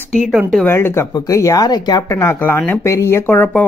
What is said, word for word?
T twenty world கப்புக்கு யாரை captain ஆக்கலான்னு பெரிய குழப்பம்